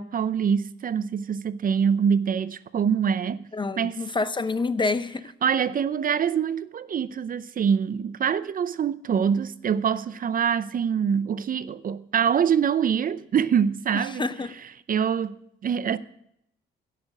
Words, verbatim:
Paulista, não sei se você tem alguma ideia de como é, Não, não mas faço a mínima ideia. olha, tem lugares muito bonitos assim. Claro que não são todos, eu posso falar assim, o que, o- aonde não ir, sabe? Eu